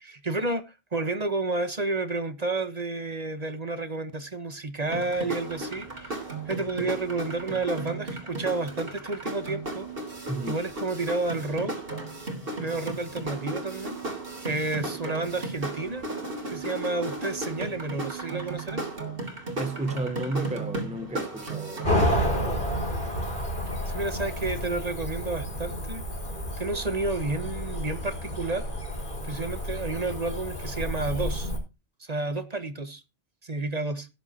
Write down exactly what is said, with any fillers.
Y bueno, volviendo como a eso que me preguntabas de, de alguna recomendación musical y algo así, yo te podría recomendar una de las bandas que he escuchado bastante este último tiempo. Igual es como tirado al rock, medio rock alternativo también. Es una banda argentina que se llama Ustedes Señálemelo, no sé si la conocerás. He escuchado el nombre, pero nunca he escuchado. Sí, mira, sabes que te lo recomiendo bastante. Tiene un sonido bien, bien particular. Especialmente hay uno de los álbumes que se llama Dos, o sea, dos palitos, significa dos.